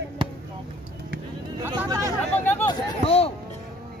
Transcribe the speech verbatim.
Gabung, gabung. Oh.